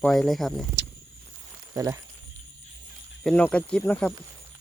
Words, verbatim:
ปล่อยเลยครับเนี่ยไปละเป็นนกกระจิบนะครับ